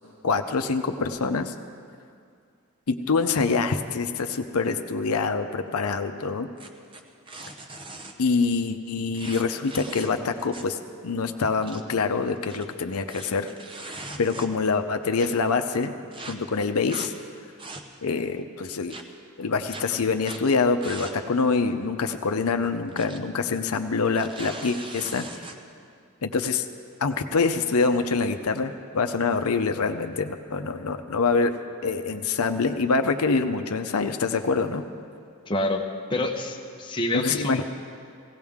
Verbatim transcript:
cuatro o cinco personas, y tú ensayaste, estás súper estudiado, preparado y todo, y, y resulta que el bataco pues no estaba muy claro de qué es lo que tenía que hacer, pero como la batería es la base, junto con el bass, eh, pues el, el bajista sí venía estudiado, pero el bataco no, y nunca se coordinaron, nunca, nunca se ensambló la, la pieza. Entonces, aunque tú hayas estudiado mucho en la guitarra, va a sonar horrible realmente, no, no, no, no, no va a haber eh, ensamble y va a requerir mucho ensayo, ¿estás de acuerdo, no? Claro, pero s- sí veo que Entonces, son,